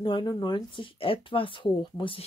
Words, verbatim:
neunundneunzig etwas hoch, muss ich